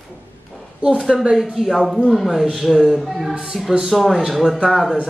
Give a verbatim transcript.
Houve também aqui algumas uh, situações relatadas